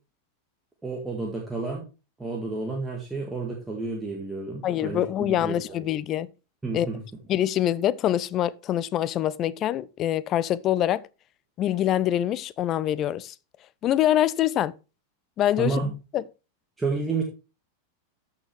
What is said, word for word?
O odada kalan, o odada olan her şey orada kalıyor diye biliyorum. Hayır, Aynı bu bu şekilde yanlış bir bilgi. Hı Eee, hı. ilk girişimizde tanışma tanışma aşamasındayken, eee, karşılıklı olarak bilgilendirilmiş onam veriyoruz. Bunu bir araştır sen. Bence hoşuna Tamam. gitti. Çok ilgimi